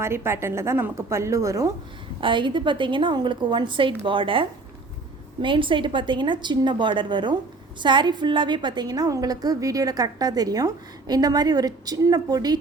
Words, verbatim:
மாதிரி பேட்டர்னில் தான் நமக்கு பல்லு வரும். இது பார்த்திங்கன்னா உங்களுக்கு one side border, main side பார்த்திங்கன்னா சின்ன பார்டர் வரும். சாரீ ஃபுல்லாகவே பார்த்திங்கன்னா உங்களுக்கு வீடியோவில் கரெக்டாக தெரியும். இந்த மாதிரி ஒரு சின்ன பொடி